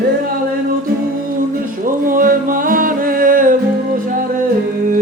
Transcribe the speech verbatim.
Ale no tu, no,